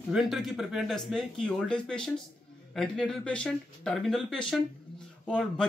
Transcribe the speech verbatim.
winter की preparedness में कि old age patients, antenatal patient, terminal patient और